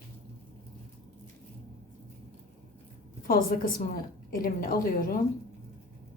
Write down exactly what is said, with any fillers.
fazla kısmını elimle alıyorum.